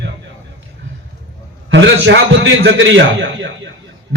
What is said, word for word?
हजरत Shahabuddin जकरिया